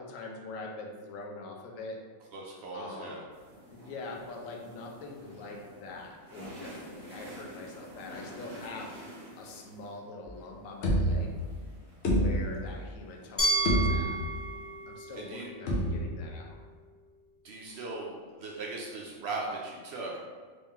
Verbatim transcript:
times where I've been thrown off of it. Close calls, um, yeah. Yeah, but like nothing like that. I hurt myself bad. I still have a small little lump on my leg where that hematoma was at. I'm still and working you, on getting that out. Do you still, the, I guess this route that you took,